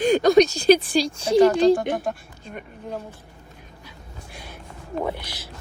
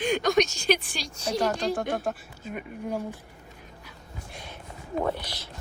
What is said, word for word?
Oh shit, c'est qui? Attends, attends, attends, attends, je vais, je vais la montrer. Wesh.